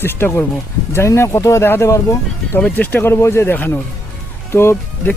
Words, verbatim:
চেষ্টা করব। জানি না কতটা দেখাতে পারবো, তবে চেষ্টা করব যে দেখানোর। তো